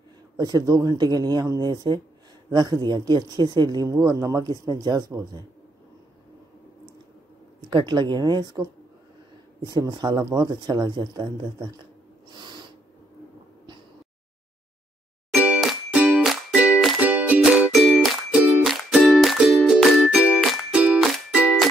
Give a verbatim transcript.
और इसे दो घंटे के लिए हमने इसे रख दिया कि अच्छे से नींबू और नमक इसमें जज्ब हो जाए। कट लगे हुए हैं इसको, इससे मसाला बहुत अच्छा लग जाता है अंदर तक।